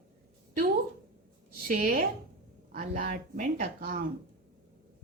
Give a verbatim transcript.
to share allotment account.